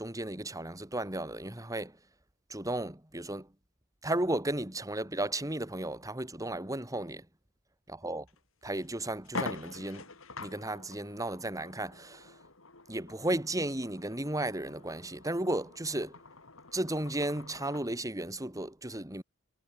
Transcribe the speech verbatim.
中间的一个桥梁是断掉的，因为他会主动，比如说他如果跟你成为了比较亲密的朋友，他会主动来问候你，然后他也就算就算你们之间你跟他之间闹得再难看，也不会介意你跟另外的人的关系。但如果就是这中间插入了一些元素，就是你